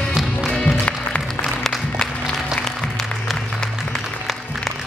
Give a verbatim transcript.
(no speech)